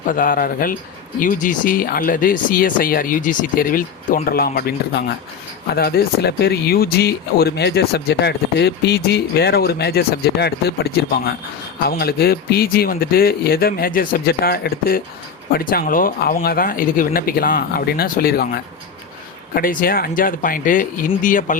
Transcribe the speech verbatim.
விண்ணப்பதாரர்கள் யூஜிசி அல்லது CSIR UGC தேர்வில் தோன்றலாம் அப்படின்ட்டு இருக்காங்க. அதாவது சில பேர் யூஜி ஒரு மேஜர் சப்ஜெக்டாக எடுத்துகிட்டு பிஜி வேறு ஒரு மேஜர் சப்ஜெக்டாக எடுத்து படிச்சிருப்பாங்க. அவங்களுக்கு பிஜி வந்துட்டு எதை மேஜர் சப்ஜெக்டாக எடுத்து படித்தாங்களோ அவங்க தான் இதுக்கு விண்ணப்பிக்கலாம் அப்படின்னு சொல்லியிருக்காங்க. கடைசியாக அஞ்சாவது பாயிண்ட்டு, இந்திய பல்